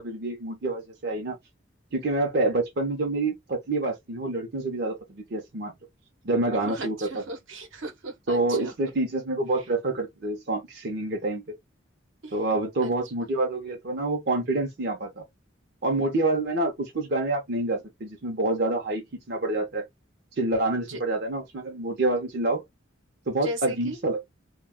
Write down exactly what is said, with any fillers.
फिर भी एक मोटी आवाज जैसे आई ना, क्योंकि मैं पह- बचपन में जो मेरी पतली आवाज थी ना, वो लड़कियों से भी ज्यादा पतली थी, ऐसे मान लो, जब मैं गाना शुरू करता था। अच्छा। तो अच्छा। इसलिए टीचर्स मेरे को बहुत प्रेफर करते थे सॉन्ग सिंगिंग के टाइम पे। तो अब तो बहुत अच्छा। मोटी आवाज हो गई है, तो ना वो कॉन्फिडेंस नहीं आ पाता। और मोटी आवाज में ना कुछ कुछ गाने आप नहीं गा सकते जिसमें बहुत ज्यादा हाई खींचना पड़ जाता है, चिल्लाना जिसमें ज, पड़ जाता है ना, उसमें अगर मोटी आवाज में चिल्लाओ तो बहुत जैसे अजीब कि सा लगता है।